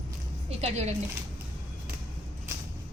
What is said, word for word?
ఇక్కడ చూడండి